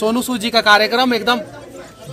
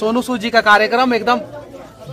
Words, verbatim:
सोनू सूद जी का कार्यक्रम एकदम